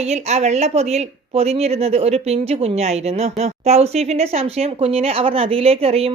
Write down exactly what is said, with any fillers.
ആ വെള്ളപ്പൊതിയിൽ പൊതിഞ്ഞിരുന്നത് ഒരു പിഞ്ചു കുഞ്ഞായിരുന്നു. തൗസീഫിന്റെ സംശയം കുഞ്ഞിനെ അവർ നദിയിലേക്ക് എറിയും